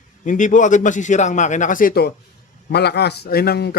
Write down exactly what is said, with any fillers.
Hindi po agad masisira ang makina kasi ito malakas. Ayun ang